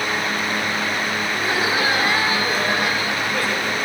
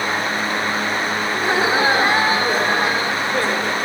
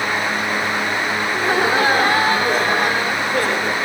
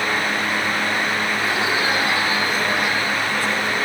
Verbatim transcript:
(no speech)